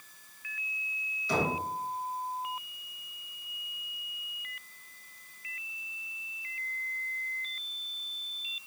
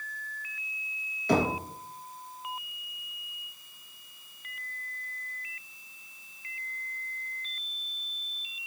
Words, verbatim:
(no speech)